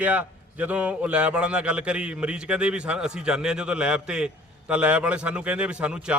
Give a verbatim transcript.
ਜਦੋਂ ਉਹ ਲੈਬ ਵਾਲਿਆਂ ਨਾਲ ਗੱਲ ਕਰੀ, ਮਰੀਜ਼ ਕਹਿੰਦੇ ਵੀ ਅਸੀਂ ਜਾਂਦੇ ਹਾਂ ਜਦੋਂ ਲੈਬ ਤੇ, ਤਾਂ ਲੈਬ ਵਾਲੇ ਸਾਨੂੰ ਕਹਿੰਦੇ ਵੀ ਸਾਨੂੰ